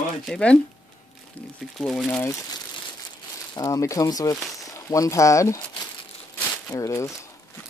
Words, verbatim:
Hey Ben, these are glowing eyes. Um, it comes with one pad. There it is.